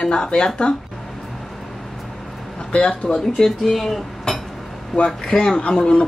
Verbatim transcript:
أنا قيارته قيارته وادو جدين وكريم عملوا